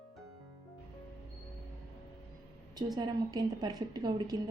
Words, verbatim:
చూసారా ముక్క ఎంత పర్ఫెక్ట్గా ఉడికిందో.